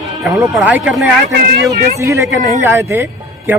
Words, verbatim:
हम लोग पढ़ाई करने आए थे तो ये उद्देश्य ही लेकर नहीं आए थे कि